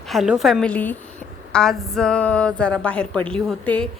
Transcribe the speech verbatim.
hello family, आज जरा बाहेर पडली होते